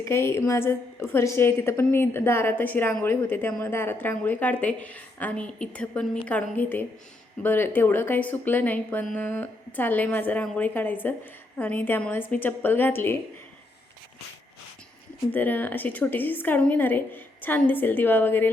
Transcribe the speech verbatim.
काही माझं फरशी आहे तिथं पण मी दारात अशी रांगोळी होते, त्यामुळे दारात रांगोळी काढते आणि इथं पण मी काढून घेते. बरं तेवढं काही सुकलं नाही, पण चाललं आहे माझं रांगोळी काढायचं आणि त्यामुळेच मी चप्पल घातली. तर अशी छोटीशीच काढून घेणार आहे, छान दिसेल दिवा वगैरे